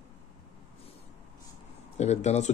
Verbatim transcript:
Evet, Dana